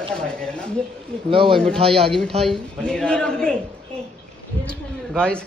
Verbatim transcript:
लो भाई मिठाई आ गई, मिठाई गाइस